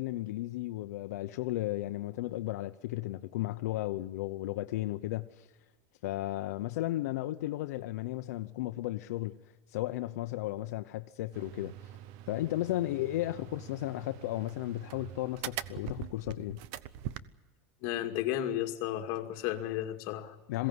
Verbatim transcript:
بتكلم انجليزي، وبقى الشغل يعني معتمد اكبر على فكره انك يكون معاك لغه ولغ- ولغتين وكده. فمثلا انا قلت اللغه زي الالمانيه مثلا بتكون مطلوبه للشغل، سواء هنا في مصر او لو مثلا حابب تسافر وكده. فانت مثلا ايه إيه اخر كورس مثلا اخدته، او مثلا بتحاول تطور نفسك وتاخد كورسات ايه؟ ده انت جامد يا اسطى، حوار كورس الالماني ده بصراحه. يا عم